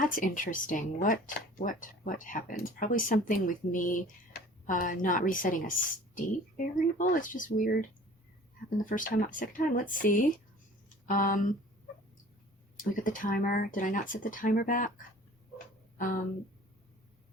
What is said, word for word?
That's interesting. What, what, what happened? Probably something with me uh, not resetting a state variable. It's just weird. Happened the first time, not the second time. Let's see. Um, we got the timer. Did I not set the timer back? Um,